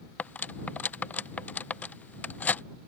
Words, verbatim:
(no speech)